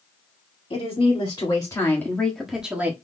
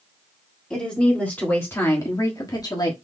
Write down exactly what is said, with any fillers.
It is needless to waste time and recapitulate